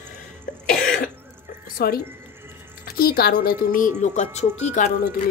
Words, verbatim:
sorry, কি কারণে তুমি লুকাচ্ছ, কি কারণে তুমি